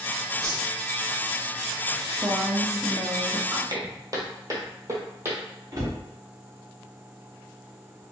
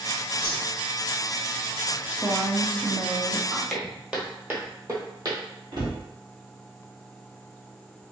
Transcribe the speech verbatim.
Slice mode on.